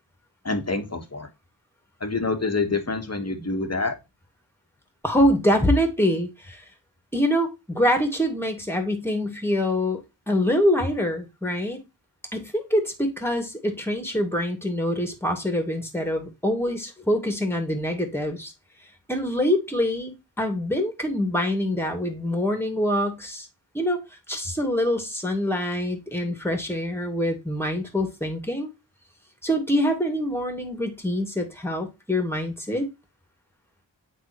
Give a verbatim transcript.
I'm thankful for. Have you noticed a difference when you do that? Oh, definitely. You know, gratitude makes everything feel a little lighter, right? I think it's because it trains your brain to notice positive instead of always focusing on the negatives. And lately, I've been combining that with morning walks, you know, just a little sunlight and fresh air with mindful thinking. So, do you have any morning routines that help your mindset?